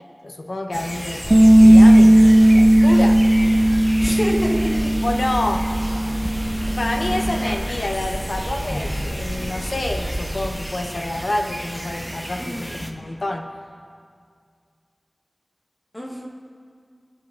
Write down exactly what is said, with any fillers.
Pero supongo que a mí me lectura. ¿O no? Para mí eso es mentira, la de los tatuajes, no sé, supongo que puede ser verdad, que tienes varios tatuajes, que tienes un montón.